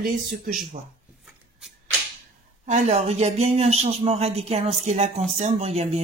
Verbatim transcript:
ce que je vois. Alors, il y a bien eu un changement radical en ce qui la concerne. Bon, il y a bien